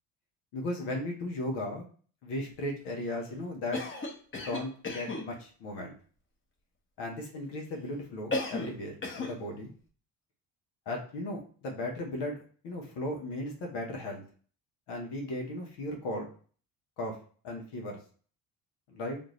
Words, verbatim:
Because when we do yoga, we stretch areas, you know, that don't get much movement, and this increase the blood flow everywhere in the body. And you know, the better blood, you know, flow means the better health, and we get, you know, fewer cold, cough, and fevers, right?